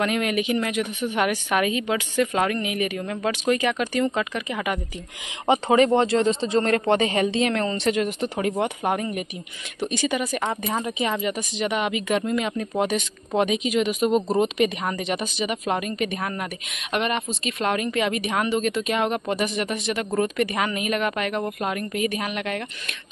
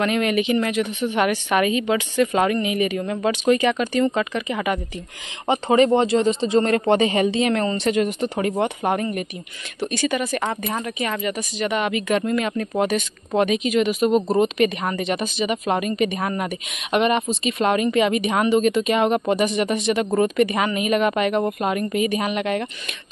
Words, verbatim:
बने हुए हैं, लेकिन मैं जो दोस्तों सारे सारे ही बर्ड्स से फ्लावरिंग नहीं ले रही हूँ। मैं बर्ड्स को ही क्या करती हूँ, कट करके हटा देती हूँ और थोड़े बहुत जो है दोस्तों जो मेरे पौधे हेल्दी हैं मैं उनसे जो है दोस्तों थोड़ी बहुत फ्लावरिंग लेती हूँ। तो इसी तरह से आप ध्यान रखें, आप ज़्यादा से ज़्यादा अभी गर्मी में अपने पौधे पौधे की जो है दोस्तों वो ग्रोथ पे ध्यान दें, ज़्यादा से ज़्यादा फ्लावरिंग पे ध्यान ना दें। अगर आप उसकी फ्लावरिंग पे अभी ध्यान दोगे तो क्या होगा, पौधा से ज़्यादा से ज़्यादा ग्रोथ पे ध्यान नहीं लगा पाएगा, वो फ्लावरिंग पे ही ध्यान लगाएगा।